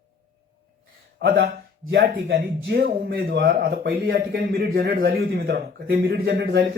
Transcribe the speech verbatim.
आता या ठिकाणी जे उमेदवार, आता पहिली या ठिकाणी मेरिट जनरेट झाली होती मित्रांनो, ते मेरिट जनरेट झाली